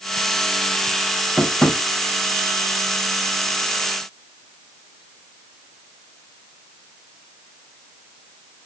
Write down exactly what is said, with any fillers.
(no speech)